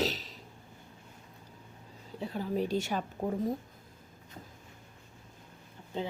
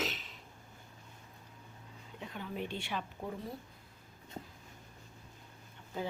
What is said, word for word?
এখন আমি এটি সাফ করবো। আপনারা